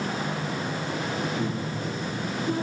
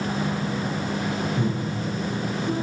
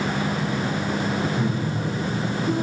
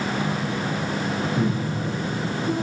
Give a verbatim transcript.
(no speech)